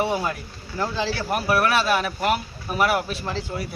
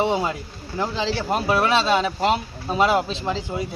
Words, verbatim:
અમારી નવ તારીખે ફોર્મ ભરવાના હતા અને ફોર્મ અમારા ઓફિસમાંથી ચોરી થઈ